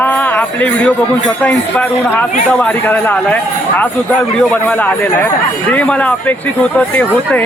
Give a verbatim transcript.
आपले व्हिडिओ बघून स्वतः इन्स्पायर होऊन हा सुद्धा वारी करायला आलाय, हा सुद्धा व्हिडिओ बनवायला आलेला आहे. जे मला अपेक्षित होतं ते होतंय.